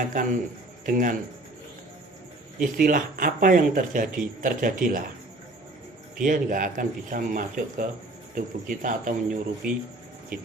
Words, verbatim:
akan dengan istilah apa yang terjadi terjadilah, dia nggak akan bisa masuk ke tubuh kita atau menyurupi